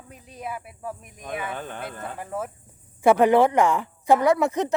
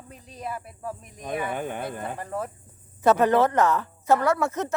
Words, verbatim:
มิเลียเป็นปอมมิเลียเป็นสับปะรดสับปะรดเหรอสับปะรดมาขึ้น